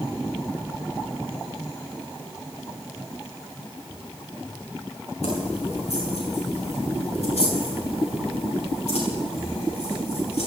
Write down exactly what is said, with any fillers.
(no speech)